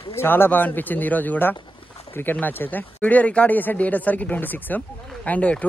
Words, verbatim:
చాలా బాగా అనిపించింది ఈ రోజు కూడా క్రికెట్ మ్యాచ్ అయితే. వీడియో రికార్డ్ చేసే డేట్ వచ్చేసరికి ట్వంటీ సిక్స్ అండ్ టూ